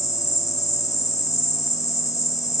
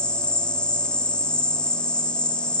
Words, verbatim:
(no speech)